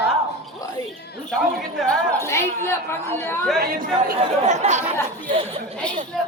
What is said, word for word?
நைட்ல பகல்ல